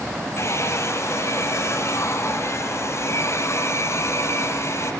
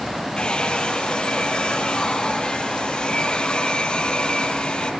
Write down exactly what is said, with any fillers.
(no speech)